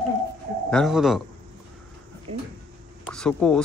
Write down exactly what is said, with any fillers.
なるほど。そこを押